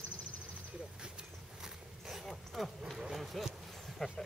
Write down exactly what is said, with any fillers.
Get up. Oh, oh, that's it.